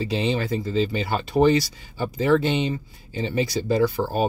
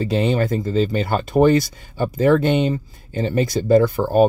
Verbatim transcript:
the game. I think that they've made Hot Toys up their game, and it makes it better for all